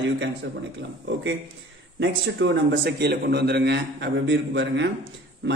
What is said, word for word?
you cancel பண்ணிக்கலாம். Okay, next two நம்பர்ஸை கீழே கொண்டு வந்துருங்க. அப்போ எப்படி இருக்கு பாருங்க.